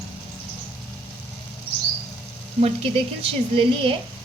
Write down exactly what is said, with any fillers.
मटकी देखील शिजलेली आहे.